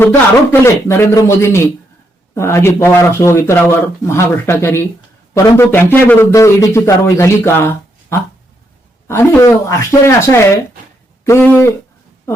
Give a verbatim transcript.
खुद्द आरोप केले नरेंद्र मोदींनी अजित पवार असो इतरावर महाभ्रष्टाचारी, परंतु त्यांच्या विरुद्ध ईडीची कारवाई झाली का? आणि आश्चर्य असं आहे की